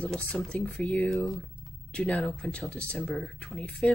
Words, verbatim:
little something for you. Do not open till December twenty-fifth.